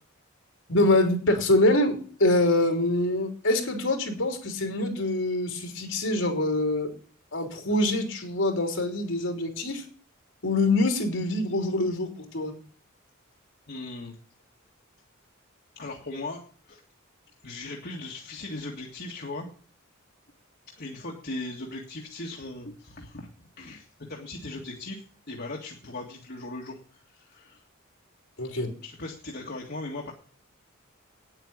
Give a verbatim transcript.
De ma vie personnelle, euh, est-ce que toi, tu penses que c'est mieux de se fixer genre euh, un projet, tu vois, dans sa vie, des objectifs, ou le mieux, c'est de vivre au jour le jour pour toi? Hmm. Alors pour moi, je dirais plus de se fixer des objectifs, tu vois. Et une fois que tes objectifs, tu sais, sont... que tu as réussi tes objectifs, et ben là, tu pourras vivre le jour le jour. Ok. Je sais pas si tu es d'accord avec moi, mais moi,